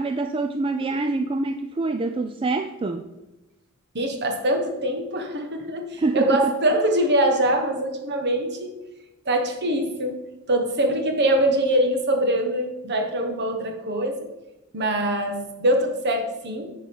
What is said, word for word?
Da sua última viagem, como é que foi? Deu tudo certo? Vixe, faz tanto tempo. Eu gosto tanto de viajar, mas ultimamente tá difícil. Todo, sempre que tem algum dinheirinho sobrando, vai para alguma outra coisa. Mas deu tudo certo, sim.